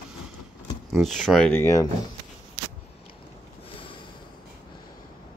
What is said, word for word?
Let's try it again.